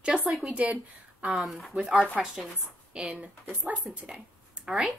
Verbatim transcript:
just like we did um, with our questions in this lesson today. All right?